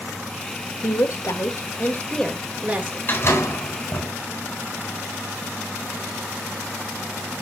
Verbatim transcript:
He would doubt and fear less.